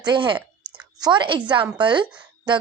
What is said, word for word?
हैं। For example, the